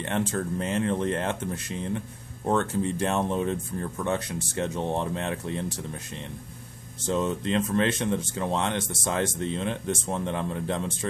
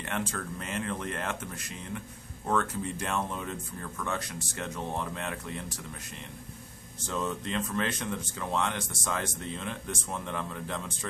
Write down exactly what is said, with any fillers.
entered manually at the machine, or it can be downloaded from your production schedule automatically into the machine. So the information that it's going to want is the size of the unit. This one that I'm going to demonstrate